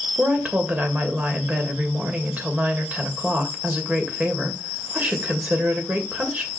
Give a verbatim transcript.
Were I told that I might lie in bed every morning until nine or ten o'clock, as a great favor, I should consider it a great punishment.